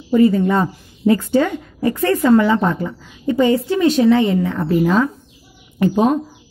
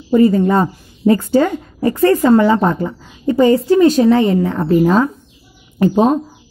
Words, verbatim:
புரியுதுங்களா? Next exercise சம்மெல்லாம் பார்க்கலாம். இப்போ எஸ்டிமேஷன்னா என்ன அப்படின்னா, இப்போ